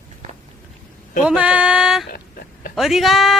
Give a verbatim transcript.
봄아 어디가?